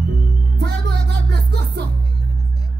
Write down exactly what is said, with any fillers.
For you know you God bless, go so.